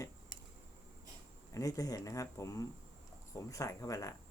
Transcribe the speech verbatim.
อันนี้จะเห็นนะครับผมผมใส่เข้าไปแล้ว